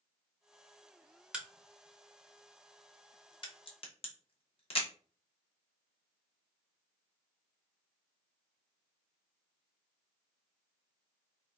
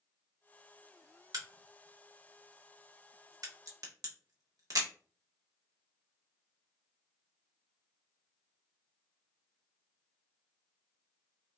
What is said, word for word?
(no speech)